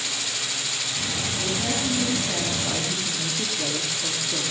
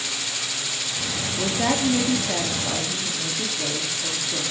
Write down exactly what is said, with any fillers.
With that, you may be satisfied with the basic ways for